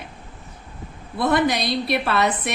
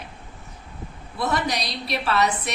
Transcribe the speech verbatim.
वह नईम के पास से